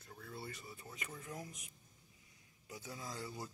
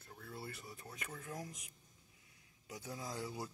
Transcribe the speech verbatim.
the re-release of the Toy Story films. But then I looked